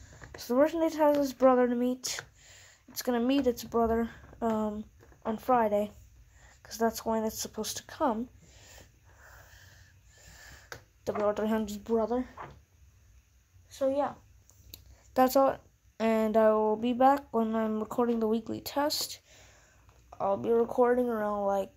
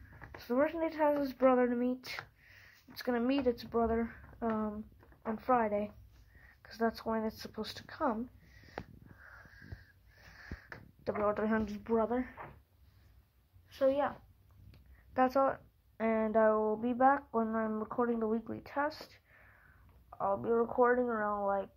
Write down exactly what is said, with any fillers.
So the Russian Date has his brother to meet. It's gonna meet its brother um, on Friday, because that's when it's supposed to come. W R three hundred's brother. So yeah, that's all. And I will be back when I'm recording the weekly test. I'll be recording around like